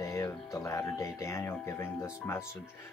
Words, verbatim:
Day of the latter-day Daniel, giving this message